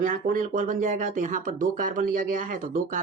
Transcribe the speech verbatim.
यहाँ कौन एल्कोहल बन जाएगा, तो यहाँ पर दो कार्बन लिया गया है तो दो कार्बन